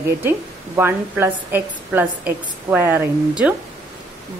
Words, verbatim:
getting one plus x plus x square into